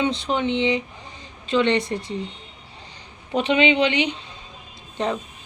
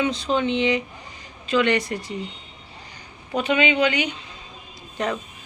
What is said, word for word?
অংশ নিয়ে চলে এসেছি। প্রথমেই বলি